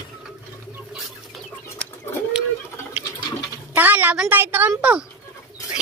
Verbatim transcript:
Tara, laban tayo takampo.